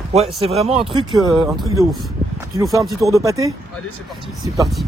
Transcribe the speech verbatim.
Ouais, c'est vraiment un truc, euh, un truc de ouf. Tu nous fais un petit tour de pâté? Allez, c'est parti. C'est parti.